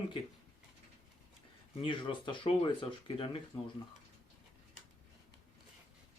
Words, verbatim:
ніж розташовується в шкіряних ножнах.